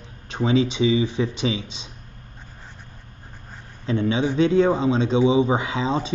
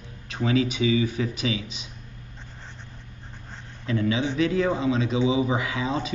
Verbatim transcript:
twenty-two fifteenths. In another video, I'm going to go over how to